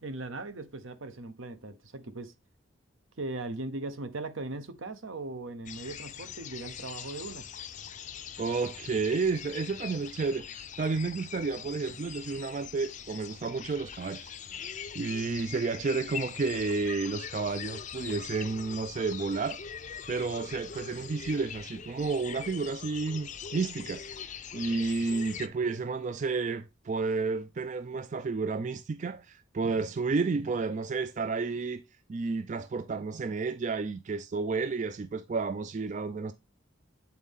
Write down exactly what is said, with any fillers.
en la nave y después se aparece en un planeta. Entonces aquí pues que alguien diga se mete a la cabina en su casa o en el medio de transporte y llega al trabajo de una. Ok, eso, eso también es chévere. También me gustaría, por ejemplo, yo soy un amante, o me gusta mucho de los caballos. Y sería chévere como que los caballos pudiesen, no sé, volar, pero o sea, pues ser invisibles, así como una figura así mística. Y que pudiésemos, no sé, poder tener nuestra figura mística, poder subir y poder, no sé, estar ahí y transportarnos en ella y que esto vuele y así pues podamos ir a donde nos